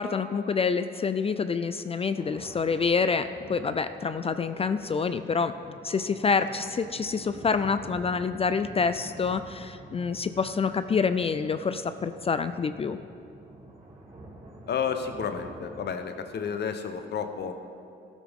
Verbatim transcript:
Portano comunque delle lezioni di vita o degli insegnamenti, delle storie vere, poi vabbè tramutate in canzoni, però se si fer se ci si sofferma un attimo ad analizzare il testo, mhmm, si possono capire meglio, forse apprezzare anche di più. Uhm, sicuramente. Vabbè, le canzoni di adesso purtroppo